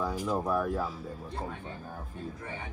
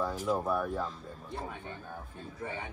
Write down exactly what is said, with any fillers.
I love our yam them, we come from our feed.